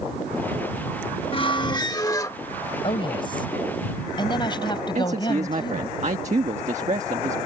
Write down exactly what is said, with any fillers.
Oh, yes. And then I should have to go N C C is again, my friend. too. I too was distressed in his